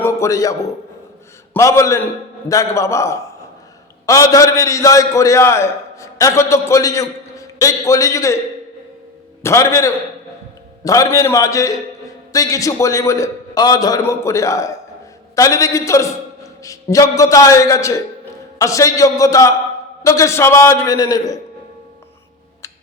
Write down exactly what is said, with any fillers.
করে যাব। মা বললেন, দেখ বাবা, অধর্মের হৃদয় করে আয়, এখন তো কলিযুগ, এই কলিযুগে ধর্মের ধর্মের মাঝে তুই কিছু বলি বলে অধর্ম করে আয়, তাহলে দেখবি তোর যোগ্যতা হয়ে গেছে, আর সেই যোগ্যতা তোকে সমাজ মেনে নেবে।